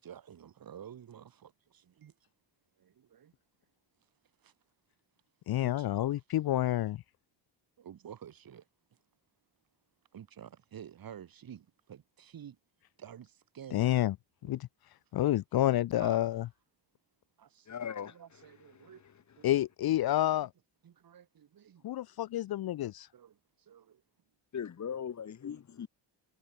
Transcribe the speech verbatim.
Damn, bro, you motherfuckers. Damn, I got all these people in here. Oh, bullshit. I'm trying to hit her. She petite, dark skin. Damn. We, bro, we was going at the, uh... Yo. Hey, hey, uh... who the fuck is them niggas? Dude, bro, like, he... he